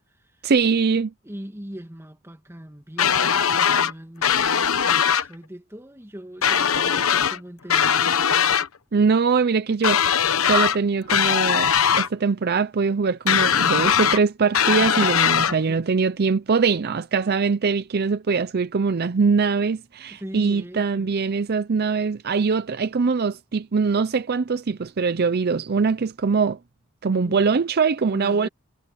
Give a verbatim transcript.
Sí. Y, y el mapa cambia. Hay de todo y yo, yo como entender. No, mira que yo solo he tenido como esta temporada, he podido jugar como dos o tres partidas y no, o sea, yo no he tenido tiempo de nada. Escasamente vi que uno se podía subir como unas naves y Sí. también esas naves, hay otra, hay como dos tipos, no sé cuántos tipos, pero yo vi dos. Una que es como, como un boloncho y como una bola.